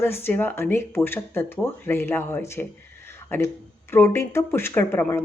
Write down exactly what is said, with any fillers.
રસ જેવા અનેક પોષક તત્વો રહેલા હોય છે અને પ્રોટીન તો પુષ્કળ પ્રમાણમાં